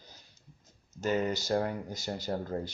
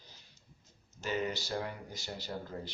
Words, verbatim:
The seven essential races.